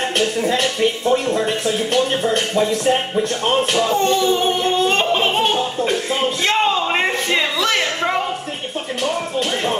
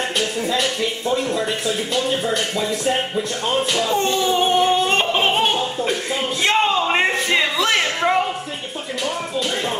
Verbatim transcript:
Listen, had it beat before you heard it, so you formed your verdict while you sat with your arms crossed. Yo, this shit lit, bro.